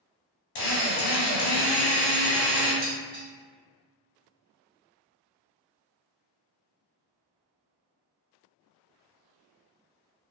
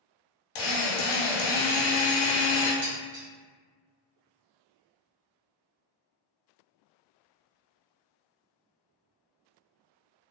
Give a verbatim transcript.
(no speech)